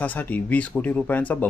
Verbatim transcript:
साठी वीस कोटी रुपयांचा